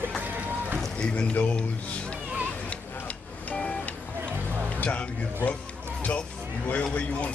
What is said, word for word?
Even those times you're rough, tough, you wherever you want